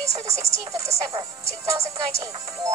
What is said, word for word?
for the sixteenth of December, two thousand nineteen.